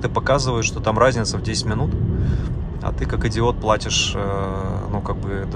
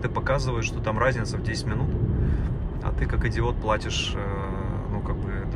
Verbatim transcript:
Ты показываешь, что там разница в десять минут, а ты как идиот платишь, ну, как бы,